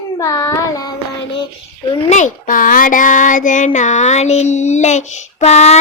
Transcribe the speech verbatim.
பாலகனே உன்னை பாடாத நாளில்லை. பா